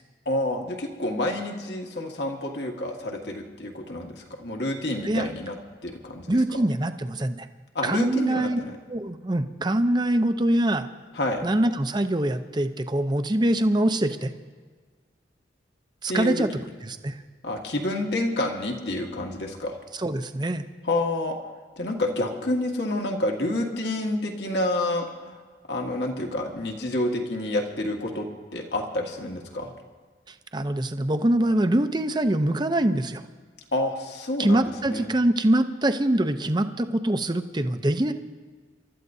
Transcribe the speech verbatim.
ああ、で、結構毎日その散歩というか、されてるっていうことなんですか？もうルーティンみたいになってる感じですか？ルーティンにはなってませんね。あ、考ルーティンにはなってない。えうん、考え事やはい。何らかの作業をやっていて、こう、モチベーションが落ちてきて、って疲れちゃうときいう、ですね。あ、気分転換にっていう感じですか？そうですね。はあ。じゃあなんか逆にそのなんかルーティーン的な、あの、なんていうか、日常的にやってることってあったりするんですか？あのですね、僕の場合はルーティン作業向かないんですよ。あ、そう決まなんですった時ね。間、決まった頻度で決まったことをするっていうのはできない。